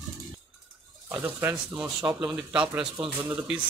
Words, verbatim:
அது ஃப்ரெண்ட்ஸ் நம்ம ஷாப்பில் வந்து டாப் ரெஸ்பான்ஸ் வந்தது பீஸ்